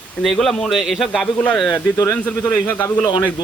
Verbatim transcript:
কিন্তু এগুলো এইসব গাভিগুলোর দ্বিতীয় রেঞ্জের ভিতরে এইসব গাভিগুলো অনেক